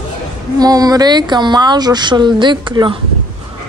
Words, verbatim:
Mum reikia mažo šaldiklio.